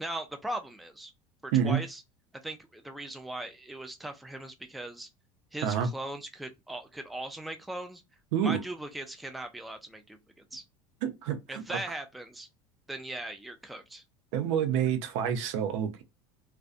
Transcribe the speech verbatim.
Now, the problem is, for mm-hmm. Twice, I think the reason why it was tough for him is because his uh-huh. clones could could also make clones. Ooh. My duplicates cannot be allowed to make duplicates. If that happens, then yeah, you're cooked. That would make Twice so O P.